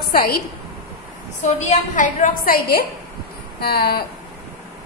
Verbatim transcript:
Oxide, sodium hydroxide